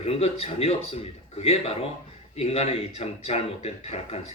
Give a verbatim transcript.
그런 것 전혀 없습니다. 그게 바로 인간의 이 참 잘못된 타락한